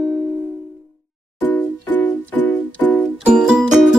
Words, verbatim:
(no speech)